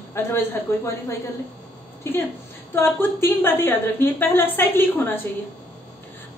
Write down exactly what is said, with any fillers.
Otherwise हर कोई qualify कर ले। ठीक है, तो आपको तीन बातें याद रखनी है। पहला, साइक्लिक होना चाहिए।